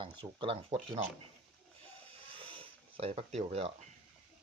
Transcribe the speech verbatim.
กำลังสุกกำลังปดพี่น้องใส่ผักติ๋วไปแล้ว